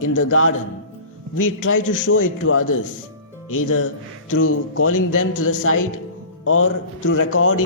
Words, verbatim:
in the garden, we try to show it to others, either through calling them to the side or through recording